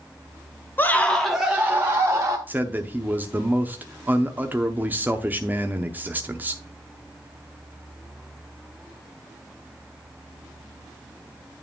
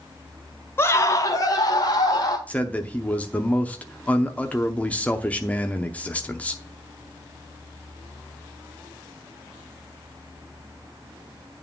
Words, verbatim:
said that he was the most unutterably selfish man in existence.